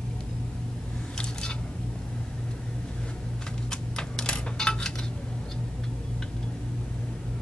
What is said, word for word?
(no speech)